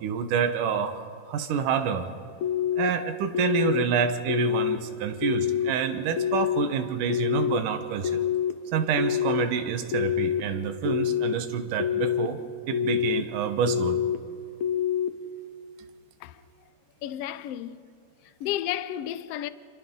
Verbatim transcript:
you that uh, hustle harder. And to tell you, relax, everyone's confused. And that's powerful in today's, you know, burnout culture. Sometimes comedy is therapy, and the films understood that before it became a buzzword. Exactly. They let you disconnect